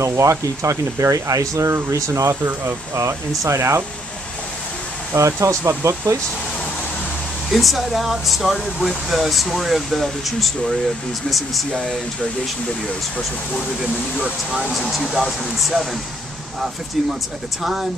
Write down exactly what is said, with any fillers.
Milwaukee, talking to Barry Eisler, recent author of uh, Inside Out. Uh, tell us about the book, please. Inside Out started with the story of the, the true story of these missing C I A interrogation videos, first reported in the New York Times in two thousand seven, uh, fifteen months at the time.